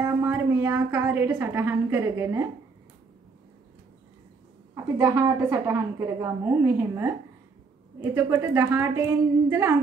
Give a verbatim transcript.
අමාරු මේ ආකාරයට සටහන් කරගෙන අපි දහඅට සටහන් කරගමු මෙහෙම. එතකොට දහඅටෙන් ඉඳලා